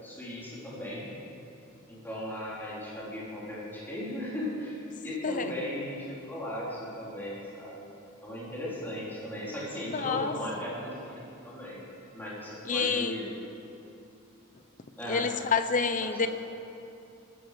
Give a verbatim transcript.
Suíça também. Então lá a gente também com pé de queijo e também chocolate também, sabe. Então é interessante também, só que assim, junto com a Nossa. terra dos vinhos também, mas você pode E eles É. fazem de